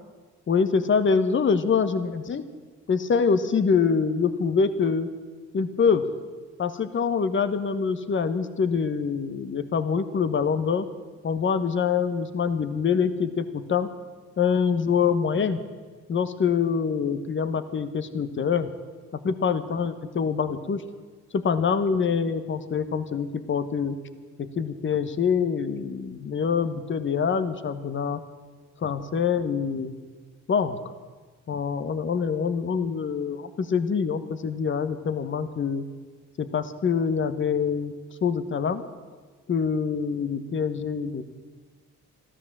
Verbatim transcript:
Oui, c'est ça. Les autres joueurs, je me dis, essayent aussi de, de prouver qu'ils peuvent. Parce que quand on regarde même sur la liste de, des favoris pour le Ballon d'Or, on voit déjà Ousmane Dembélé qui était pourtant un joueur moyen lorsque Kylian Mbappé était sur le terrain. La plupart du temps, il était au banc de touche. Cependant, il est considéré comme celui qui porte l'équipe du P S G, meilleur buteur des Halles, du championnat français. Et bon, on, on, on, on, on peut se dire, on peut se dire à un certain moment que c'est parce qu'il y avait trop de talent que le P S G